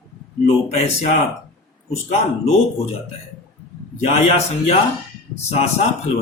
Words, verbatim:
लोपः स्यात्, उसका लोप हो जाता है। या या संज्ञा सा सा फलवती।